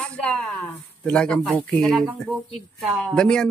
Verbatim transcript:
Dalagang bukid. Dalagang bukid sa... Damihan